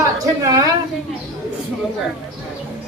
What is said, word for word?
Trên lá.